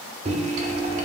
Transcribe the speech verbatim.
(no speech)